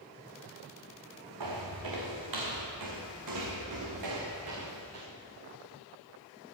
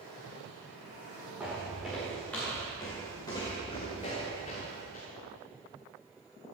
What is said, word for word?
(no speech)